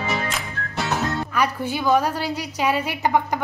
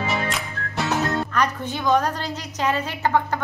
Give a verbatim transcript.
आज खुशी बहुत है सुरेंद्र जी, चेहरे से टपक टपक